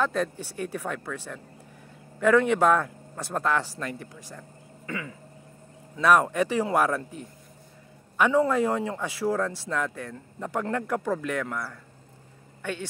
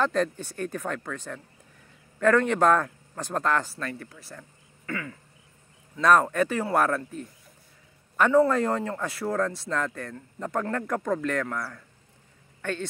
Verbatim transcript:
natin is eighty-five percent. Pero yung iba, mas mataas, ninety percent. Now, ito yung warranty. Ano ngayon yung assurance natin na pag nagka-problema ay